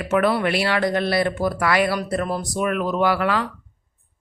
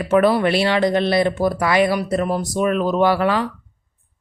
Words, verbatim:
ஏற்படும். வெளிநாடுகளில் இருப்போர் தாயகம் திரும்பும் சூழல் உருவாகலாம்.